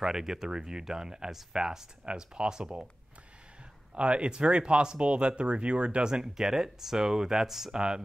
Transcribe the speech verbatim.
try to get the review done as fast as possible. Uh, it's very possible that the reviewer doesn't get it, so that's uh,